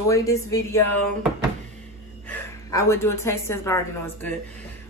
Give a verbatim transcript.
Enjoy this video. I would do a taste test, but I already know it's good.